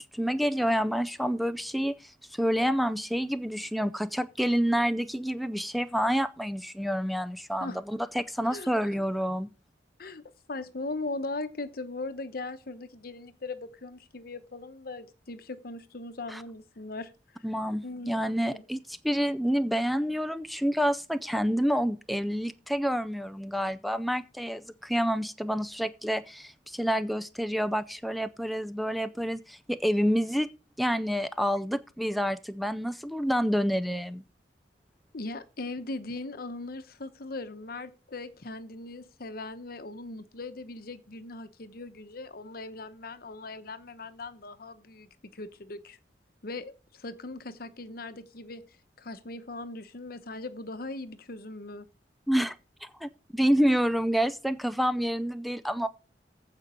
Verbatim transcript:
üstüme geliyor ya. Ben şu an böyle bir şeyi söyleyemem. Şey gibi düşünüyorum. Kaçak gelinlerdeki gibi bir şey falan yapmayı düşünüyorum yani şu anda. Bunu da tek sana söylüyorum. Saçmalama, o daha kötü. Bu arada gel şuradaki gelinliklere bakıyormuş gibi yapalım da ciddi bir şey konuştuğumuzu anlamasınlar. Tamam. Hmm. Yani hiçbirini beğenmiyorum. Çünkü aslında kendimi o evlilikte görmüyorum galiba. Mert de yazık, kıyamam, işte bana sürekli bir şeyler gösteriyor. Bak şöyle yaparız, böyle yaparız. Ya evimizi yani aldık biz artık. Ben nasıl buradan dönerim? Ya ev dediğin alınır satılır. Mert de kendini seven ve onu mutlu edebilecek birini hak ediyor Güce. Onunla evlenmen, onunla evlenmemenden daha büyük bir kötülük. Ve sakın kaçak gelinlerdeki gibi kaçmayı falan düşünme. Sence bu daha iyi bir çözüm mü? Bilmiyorum, gerçekten kafam yerinde değil ama